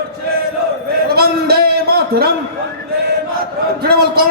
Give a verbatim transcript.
বন্দে মাতরম। Trinamool